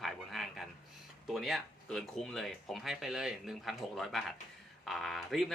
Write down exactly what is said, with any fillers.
ขายบนห้างกันตัวเนี้ยเกินคุ้มเลยผมให้ไปเลย หนึ่งพันหกร้อย บาทอ่ารีบ